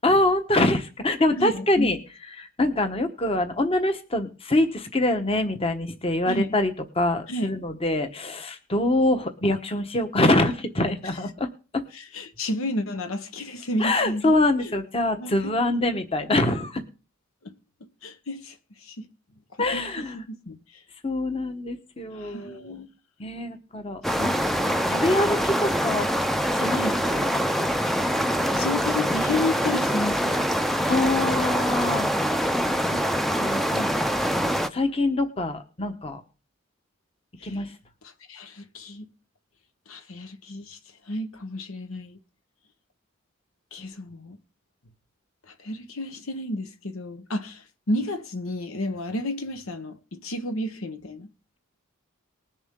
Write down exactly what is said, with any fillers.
あ、本当ですか。でも確かに、なんかあの、よくあの、女の人スイーツ好きだよねみたいにして言われはい。たりとかすはい。るので、どうリアクションしようかなみたいな。渋いのなら好きですみたいな。そうなんですよ。じゃあ、はい。粒あんでみたいな。珍しい。こんな感じですね。そうなんですよ。えー、だから、食べ歩きとかされます？そうですね、たまに行ったりします。ああ、そうなんか、最近どっか、なんか、行きました？食べ歩き、食べ歩きしてないかもしれないけど、食べ歩きはしてないんですけど、あ、にがつに、でもあれは行きました。あの、いちごビュッフェみたいな。